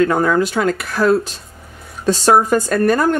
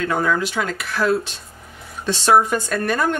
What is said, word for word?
on there. I'm just trying to coat the surface, and then I'm going